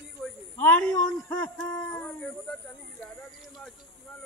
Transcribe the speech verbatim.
पानी ऑन